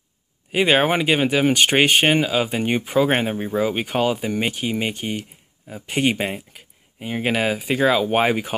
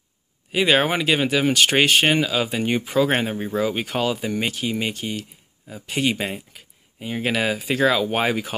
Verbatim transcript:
Hey there, I want to give a demonstration of the new program that we wrote. We call it the Makey Makey uh, Piggy Bank. And you're going to figure out why we call